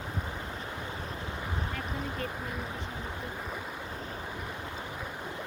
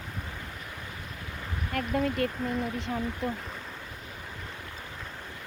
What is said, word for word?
একদমই ডেপ নেই, নদী শান্ত।